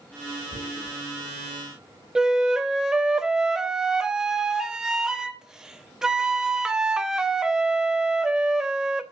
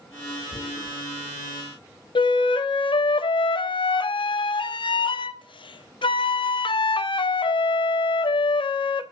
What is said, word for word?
(no speech)